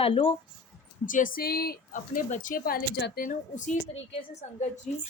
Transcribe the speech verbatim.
पालो जैसे अपने बच्चे पाले जाते हैं ना, उसी तरीके से संगत जी